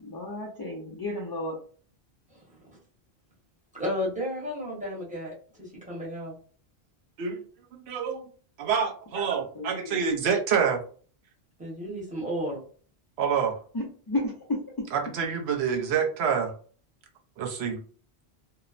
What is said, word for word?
Lord, I tell you, get him, Lord. Uh, Darren, how long Dama got till she come back out? Do you know? About, hold on, I can tell you the exact time. You need some order. Hold on. I can tell you about the exact time. Let's see.